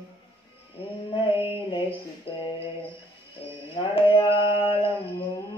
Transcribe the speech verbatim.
உன்னை நேசிப்பேன், என் அடையாளம்